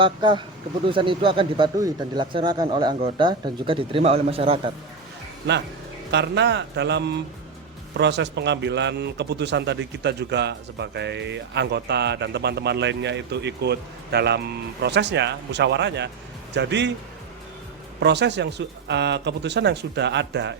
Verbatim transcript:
Apakah keputusan itu akan dipatuhi dan dilaksanakan oleh anggota dan juga diterima oleh masyarakat? Nah, karena dalam proses pengambilan keputusan tadi kita juga sebagai anggota dan teman-teman lainnya itu ikut dalam prosesnya, musyawarahnya. Jadi proses yang uh, keputusan yang sudah ada